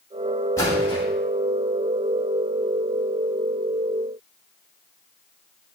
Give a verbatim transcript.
(no speech)